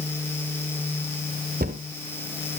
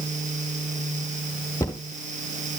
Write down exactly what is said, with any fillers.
(no speech)